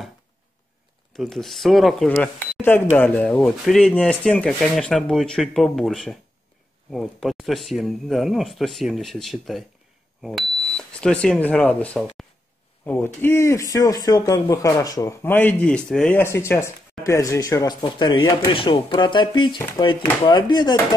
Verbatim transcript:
Тут сорок уже. И так далее. Вот. Передняя стенка, конечно, будет чуть побольше. Вот. Под сто семьдесят. Да, ну сто семьдесят считай. Вот. сто семьдесят градусов. Вот. И все, все как бы хорошо. Мои действия. Я сейчас, опять же, еще раз повторю. Я пришел протопить, пойти пообедать.